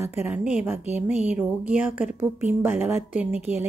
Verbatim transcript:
කරන්න. ඒ වගේම මේ රෝගියා කරපු පින් බලවත් වෙන්න කියලා